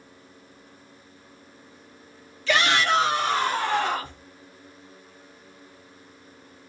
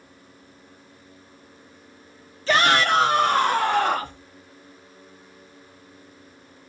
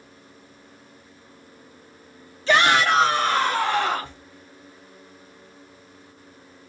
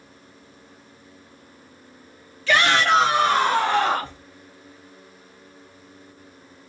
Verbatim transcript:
Get off!